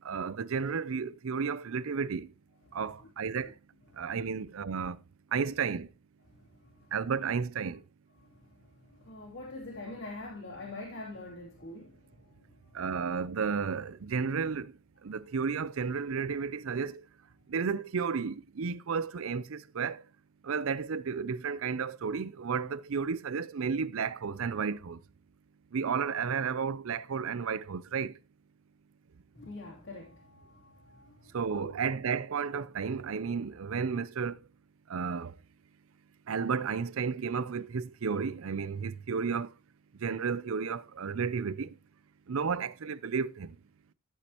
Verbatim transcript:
Uh, the general re- theory of relativity of Isaac, uh, I mean uh, Einstein, Albert Einstein. Uh, what is it? I mean, I have lear- I might have learned in school. Uh, the general, the theory of general relativity suggests there is a theory E equals to mc square. Well, that is a di- different kind of story. What the theory suggests mainly black holes and white holes. We all are aware about black hole and white holes, right? Yeah, correct. So at that point of time, I mean, when Mister Uh, Albert Einstein came up with his theory, I mean, his theory of general theory of uh, relativity, no one actually believed him.